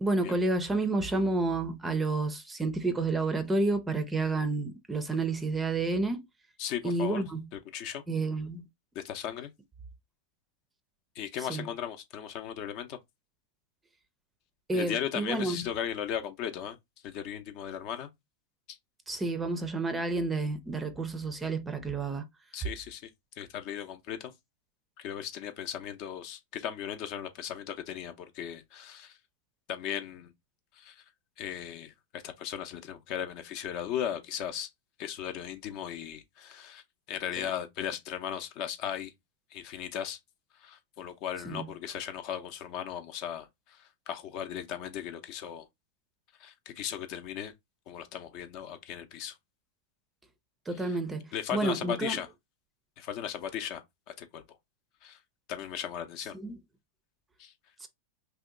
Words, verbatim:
Bueno, colega, ya mismo llamo a los científicos de laboratorio para que hagan los análisis de A D N Sí, por y favor, bueno, del cuchillo, eh, de esta sangre. ¿Y qué más sí. encontramos? ¿Tenemos algún otro elemento? El Eh, diario y también bueno, necesito que alguien lo lea completo, ¿eh? El diario íntimo de la hermana. sí, vamos a llamar a alguien de, de recursos sociales para que lo haga. Sí, sí, sí, tiene que estar leído completo. Quiero ver si tenía pensamientos, qué tan violentos eran los pensamientos que tenía, porque también eh, a estas personas le tenemos que dar el beneficio de la duda. Quizás es su diario íntimo y en realidad peleas entre hermanos las hay infinitas, por lo cual no Sí, porque se haya enojado con su hermano vamos a, a juzgar directamente que lo quiso, que quiso que termine, como lo estamos viendo aquí en el piso. totalmente. Le falta una Bueno, acá, zapatilla, le falta una zapatilla a este cuerpo. También me llamó la atención. sí,